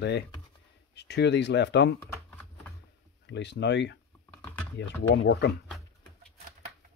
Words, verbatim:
There's two of these left on. At least now he has one working.